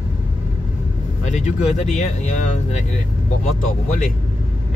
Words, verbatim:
Ada juga tadi eh, yang naik, naik bawa motor pun boleh.